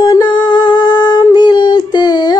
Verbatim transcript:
ना मिलते